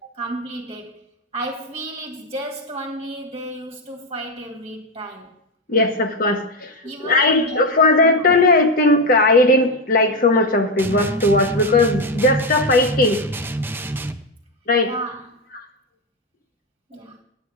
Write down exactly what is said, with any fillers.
completed. I feel it's just only they used to fight every time. Yes, of course. Even I for that only I think I didn't like so much of Big Boss to watch because just the fighting, right? yeah, yeah.